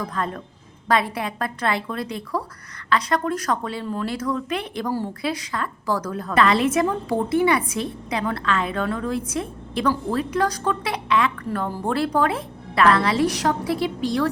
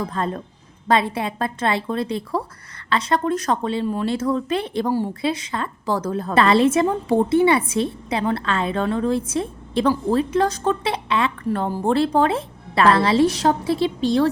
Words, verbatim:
ভালো। বাড়িতে একবার ট্রাই করে দেখো, আশা করি সকলের মনে ধরবে এবং মুখের স্বাদ বদল হবে। ডালে যেমন প্রোটিন আছে তেমন আয়রনও রয়েছে এবং ওয়েট লস করতে এক নম্বরে পড়ে বাঙালির সব থেকে প্রিয়